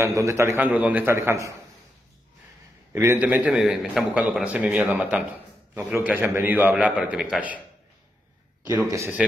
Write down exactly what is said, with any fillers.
¿Dónde está Alejandro? ¿Dónde está Alejandro? Evidentemente me, me están buscando para hacerme mierda matando. No creo que hayan venido a hablar para que me calle. Quiero que se sepa.